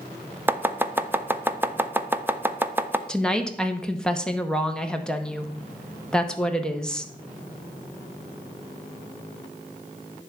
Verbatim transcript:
Tonight I am confessing a wrong I have done you. That's what it is.